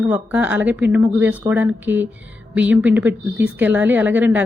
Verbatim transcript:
ఒక్క అలాగే పిండి ముగ్గు వేసుకోవడానికి బియ్యం పిండి పెట్టి తీసుకెళ్ళాలి. అలాగే రెండు